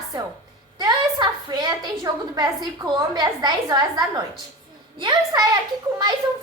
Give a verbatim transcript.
Terça-feira tem jogo do Brasil e Colômbia às dez horas da noite. E eu estarei aqui com mais um